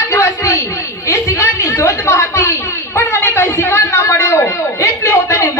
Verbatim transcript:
દિવસથી એ શિકારની શોધમાં હતી પણ મને કઈ શિકાર ના મળ્યો એટલે હું તને